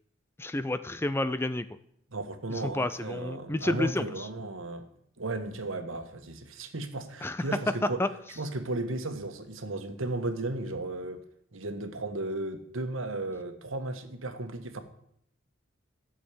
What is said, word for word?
Je les vois très mal le gagner, quoi. Non, franchement, Ils sont non. pas assez Après, bons. euh, à Mitchell moins blessé que en plus. vraiment. euh, Ouais, Mitchell, ouais, bah, vas-y, c'est fini, je pense. Déjà, je pense que pour, je pense que pour les Pacers, ils sont, ils sont dans une tellement bonne dynamique. Genre, euh, ils viennent de prendre euh, deux ma- euh, trois matchs hyper compliqués. Enfin,